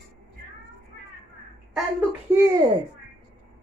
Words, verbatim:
And look here.